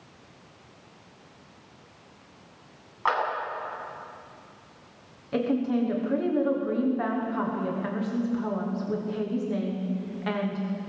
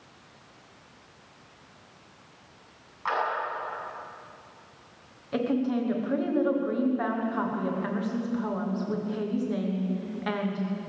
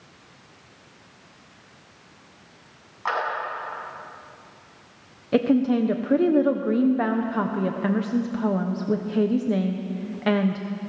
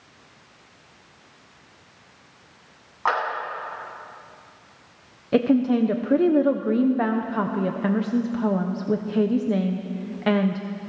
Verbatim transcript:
It contained a pretty little green-bound copy of Emerson's poems with Katie's name and